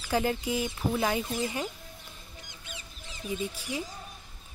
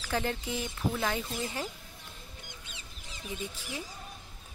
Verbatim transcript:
Colour के फूल आए हुए हैं। ये देखिए